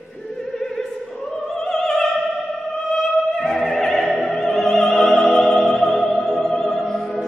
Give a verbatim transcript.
(no speech)